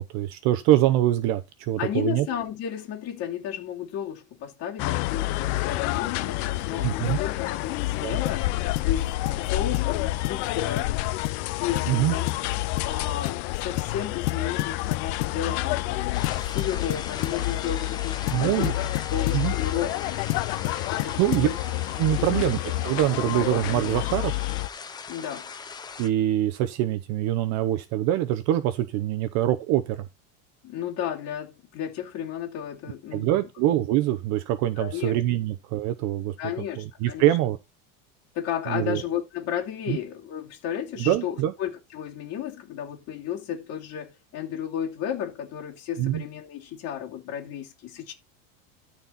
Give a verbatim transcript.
То есть что что за новый взгляд? Чего Они такого на нет? самом деле, смотрите, они даже могут "Золушку" поставить на какую-нибудь представление, всё Мгм. настолько будет смело. То есть "Золушка" включена. То есть Мгм. это, а, совсем изменит, понятное дело, абсолютно многие сделали такую Ну спектакль "Золушка Мгм. и гром". Ну, я не проблема. То есть когда, например, был вот этот Марк Захаров Да. и со всеми этими "Юнона и Авось" и так далее, это же тоже, по сути, не некая рок-опера. Ну да, для для тех времен это это, ну Тогда это был вызов. То есть какой-нибудь там Конечно. современник этого, господи, как его, Конечно, конечно. Ефремова. Так как, а Вот. даже вот на М. Бродвее, вы представляете, Да, что да. сколько всего изменилось, когда вот появился тот же Эндрю Ллойд Веббер, который все Мгм. современные хитяры вот бродвейские соч